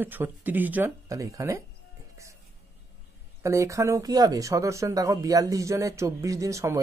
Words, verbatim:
ছত্রিশ জন, তাহলে এখানে তাহলে এখানেও কি হবে সদস্য, দেখো বিয়াল্লিশ জনের চব্বিশ দিন সময়